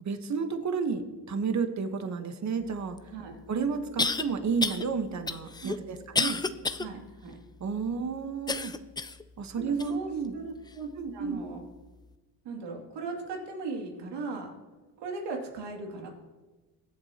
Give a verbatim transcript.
別のところに貯めるっていうことなんですね。じゃあ、はい。これは使ってもいいんだよみたいなやつですかね。はいはい。ああ、あ、それは、そうすると、なんであうん。の、なんだろう、これを使ってもいいから、これだけは使えるからっ